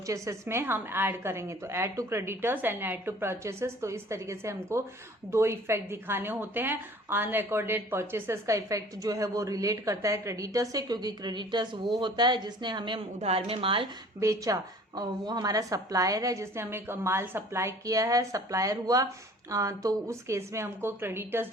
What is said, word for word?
Purchases में हम add करेंगे, तो add to creditors and add to purchases. तो इस तरीके से हमको दो इफेक्ट दिखाने होते हैं। अनरिकॉर्डेड परचेसेस का इफेक्ट जो है वो रिलेट करता है क्रेडिटर्स से, क्योंकि क्रेडिटर्स वो होता है जिसने हमें उधार में माल बेचा, वो हमारा सप्लायर है जिसने हमें माल सप्लाई किया है, सप्लायर हुआ, तो उस केस में हमको क्रेडिटर्स